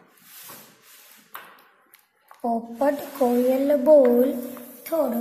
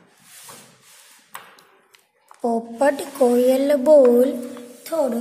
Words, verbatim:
पोपट कोयल बोल थोड़ो